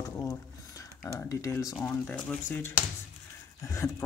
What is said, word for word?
or uh, details on their website.